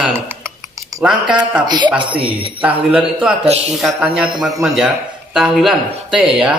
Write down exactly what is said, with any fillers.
Langka tapi pasti. Tahlilan itu ada singkatannya teman-teman ya. Tahlilan T ya.